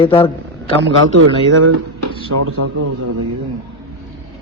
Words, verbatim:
ਇਹ ਤਾਂ ਕੰਮ ਗਲਤ ਹੋ ਜਾਣਾ, ਇਹਦਾ ਸ਼ਾਰਟ ਸਰਕਟ ਹੋ ਸਕਦਾ ਇਹਦੇ ਨਾਲ।